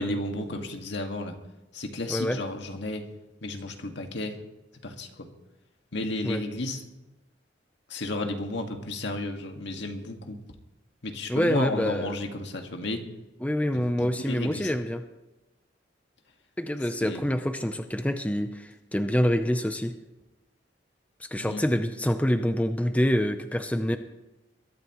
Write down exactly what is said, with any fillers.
Les bonbons, comme je te disais avant, là, c'est Ouais, classique, ouais, genre j'en ai, mais je mange tout le paquet, c'est parti quoi. Mais les, les ouais. réglisse, c'est genre des bonbons un peu plus sérieux, genre, mais j'aime beaucoup. Mais tu, je peux Ouais, moi ouais, en, en bah. manger comme ça, tu vois. Mais Oui, oui, moi moi beaucoup aussi, les mais moi aussi j'aime réglisse. bien. Ok, bah, c'est la C'est. première fois que je tombe sur quelqu'un qui, qui aime bien le réglisse aussi. Parce que genre, tu sais, Hmm. d'habitude, c'est un peu les bonbons boudés euh, que personne n'aime.